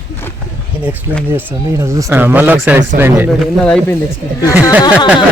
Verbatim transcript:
Explain చేస్తాను మళ్ళీ ఒకసారి ఎక్స్ప్లెయిన్ చేయండి. అయిపోయింది